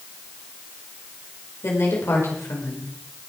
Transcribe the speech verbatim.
Then they departed from them.